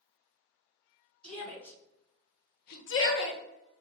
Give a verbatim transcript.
Damn it! Damn it!